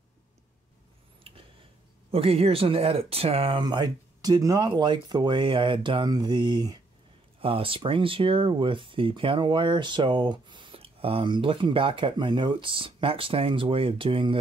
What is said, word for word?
Okay, here's an edit. Um, I did not like the way I had done the uh, springs here with the piano wire, so um, looking back at my notes, Max Stang's way of doing this